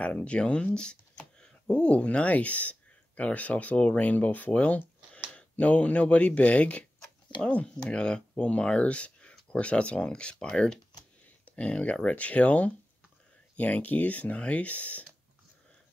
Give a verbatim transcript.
Adam Jones. Ooh, nice. Got ourselves a little rainbow foil. No, nobody big. Oh, we got a Will Myers. Of course, that's long expired. And we got Rich Hill. Yankees, nice.